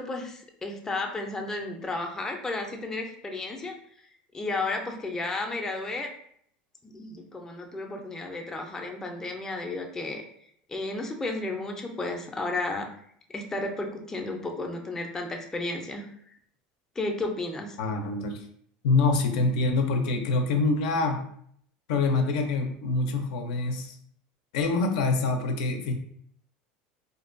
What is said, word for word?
pues estaba pensando en trabajar para así tener experiencia y ahora pues que ya me gradué y como no tuve oportunidad de trabajar en pandemia debido a que eh, no se podía salir mucho, pues ahora está repercutiendo un poco no tener tanta experiencia. ¿Qué, qué opinas? Ah, Natalia. No, sí te entiendo porque creo que es una problemática que muchos jóvenes hemos atravesado porque